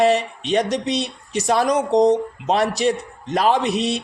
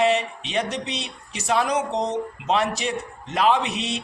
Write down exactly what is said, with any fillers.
है। यद्यपि किसानों को वांछित लाभ ही